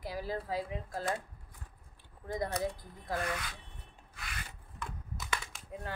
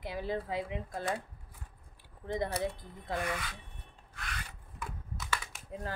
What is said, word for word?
ক্যামেলের vibrant colour, খুলে দেখা যায় কী কী কালার আছে।